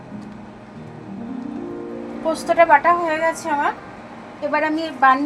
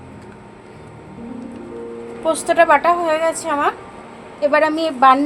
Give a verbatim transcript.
পোস্তটা বাটা হয়ে গেছে আমার। এবার আমি বান